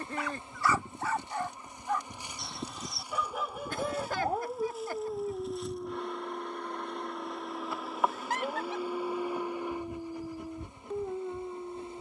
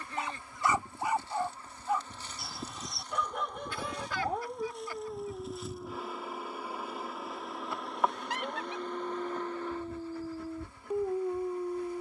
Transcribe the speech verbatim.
(no speech)